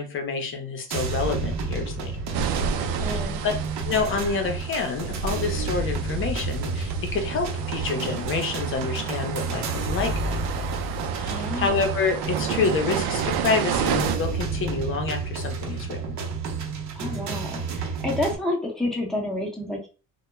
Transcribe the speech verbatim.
information is still relevant years later. But you know, on the other hand, all this stored information, it could help future generations understand what life was like. However, it's true, the risks to privacy will continue long after something is written. Oh, wow. It does sound like the future generations, like